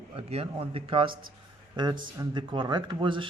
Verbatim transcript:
again on the cast. It's in the correct position.